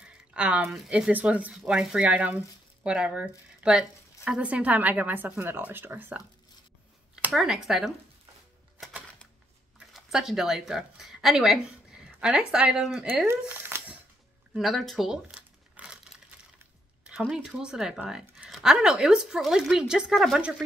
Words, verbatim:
Um, if this was my free item, whatever. But at the same time, I got my stuff from the dollar store, so. For our next item. Such a delayed throw. Anyway, our next item is another tool. How many tools did I buy? I don't know. It was for, like, we just got a bunch of free